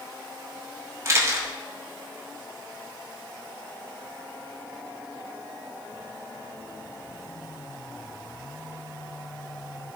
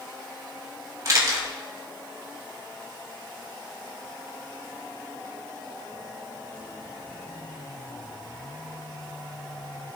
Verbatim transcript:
(no speech)